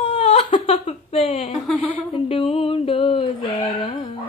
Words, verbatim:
पे ढूंढो जरा।